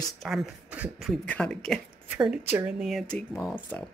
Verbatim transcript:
I'm we've got to get furniture in the antique mall, so